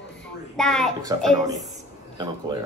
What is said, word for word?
that Except for is... Nani and Uncle Larry.